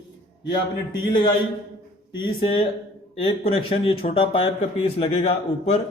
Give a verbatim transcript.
ये आपने टी लगाई, टी से एक कनेक्शन ये छोटा पाइप का पीस लगेगा ऊपर